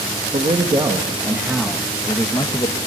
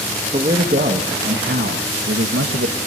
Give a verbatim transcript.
So where to go and how? Well, there's much of it